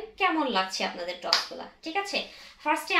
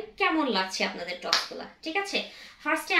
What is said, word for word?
কেমন লাগছে আপনাদের টপসগুলো। ঠিক আছে, ফার্স্টে